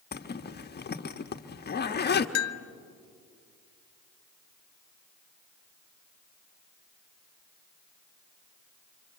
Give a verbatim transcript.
(no speech)